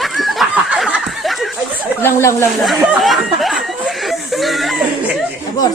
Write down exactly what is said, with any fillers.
Lang, lang, lang, lang.